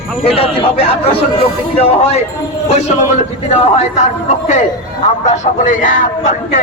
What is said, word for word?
এটা যেভাবে আগ্রাসন বৃদ্ধি দেওয়া হয়, বৈষম্য বৃদ্ধি দেওয়া হয়, তার বিপক্ষে আমরা সকলে এক বাক্যে